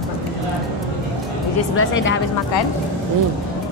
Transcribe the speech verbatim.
Di sebelah saya dah habis makan. Hmm.